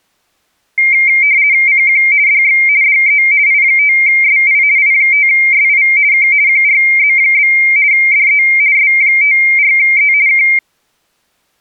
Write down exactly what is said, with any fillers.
(no speech)